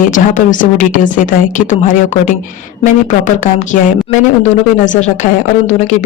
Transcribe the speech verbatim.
जहाँ पर उसे वो डिटेल्स देता है कि तुम्हारे अकॉर्डिंग मैंने प्रॉपर काम किया है, मैंने उन दोनों पे नजर रखा है और उन दोनों के